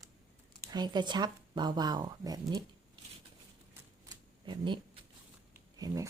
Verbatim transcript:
ให้กระชับเบาๆแบบนี้แบบนี้เห็นไหม